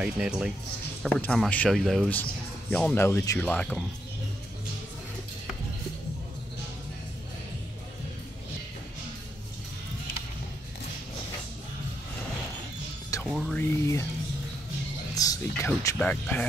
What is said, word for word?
in Italy. Every time I show you those, y'all know that you like them. Tory, let's see, Coach backpack.